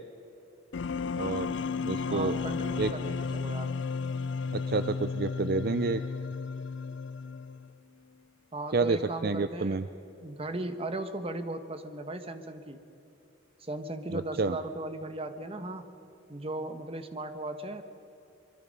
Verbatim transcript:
और उसको एक अच्छा सा कुछ गिफ्ट दे देंगे। हाँ क्या तो दे एक सकते काम हैं करते गिफ्ट में? हैं, घड़ी, अरे उसको घड़ी बहुत पसंद है भाई, सैमसंग की। सैमसंग की जो दस अच्छा। हजार रुपये वाली घड़ी आती है ना, हाँ, जो मतलब स्मार्ट वॉच है,